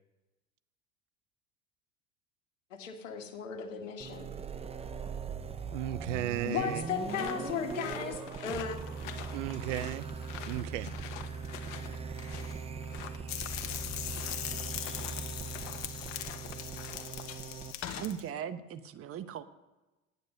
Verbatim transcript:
That's your first word of admission. Okay. What's the password, guys? Okay. Okay. I'm dead. It's really cold.